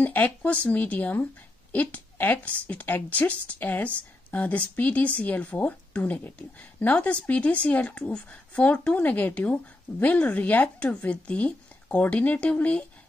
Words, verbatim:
In aqueous medium, it acts, it exists as uh, this P d C l four two negative. Now this P d C l four two negative will react with the coordinatively